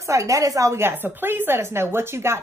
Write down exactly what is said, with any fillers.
looks like that is all we got. So please let us know what you got